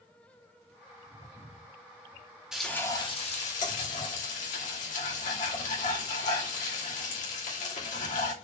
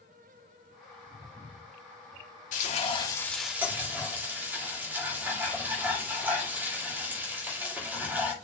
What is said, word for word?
(no speech)